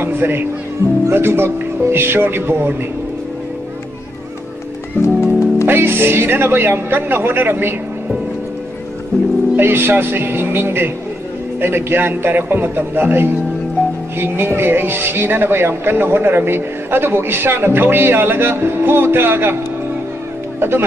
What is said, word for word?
Unsere Madumak Ishorgiborni. I see none of a young gun honor of me. I saw say hinging day and again Tarapamatamda. I hinging day, I see none of a young gun honor of me. Adubo Isana Tori Alaga, Hutaga.